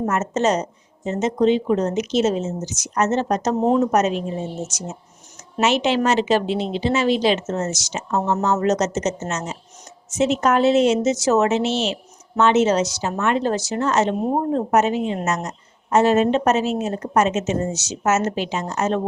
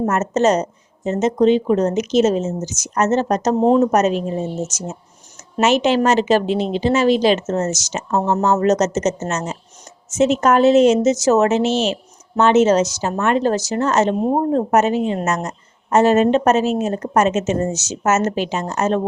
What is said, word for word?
மரத்தில் இருந்த குருவிக்கூடு வந்து கீழே விழுந்துருச்சு. அதில் பார்த்தா மூணு பறவைகள் இருந்துச்சுங்க. நைட் டைமாக இருக்குது அப்படின்னுக்கிட்டு நான் வீட்டில் எடுத்துகிட்டு வந்துச்சிட்டேன். அவங்க அம்மா அவ்வளோ கற்று கற்றுனாங்க. சரி காலையில் எழுந்திரிச்ச உடனே மாடியில் வச்சிட்டேன். மாடியில் வச்சோன்னா அதில் மூணு பறவைங்க இருந்தாங்க. அதில் ரெண்டு பறவைங்களுக்கு பறக்க தெரிஞ்சிச்சு, பறந்து போயிட்டாங்க. அதில்